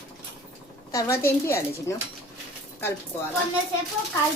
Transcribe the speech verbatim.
తర్వాత ఏం చేయాలి చిన్న? కలుపుకోవాలి.